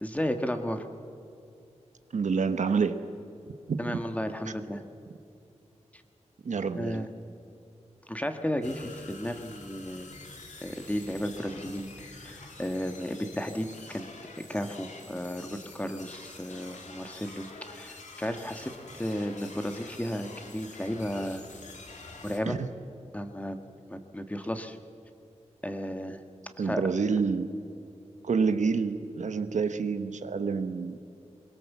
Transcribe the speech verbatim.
ازيك؟ ايه الاخبار؟ الحمد لله، انت عامل ايه؟ تمام والله الحمد لله. يا رب دايما. آه مش عارف كده جه في في دماغي. آه ليه اللعيبه البرازيليين آه بالتحديد كان كافو، آه روبرتو كارلوس، آه مارسيلو. مش عارف، حسيت آه ان البرازيل فيها كميه لعيبه مرعبه، ما ما ما ما بيخلصش. آه ف البرازيل كل جيل لازم تلاقي فيه مش اقل من